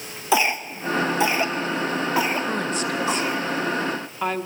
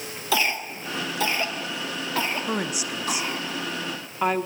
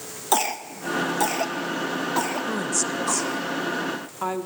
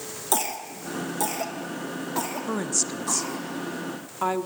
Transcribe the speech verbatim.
For instance, I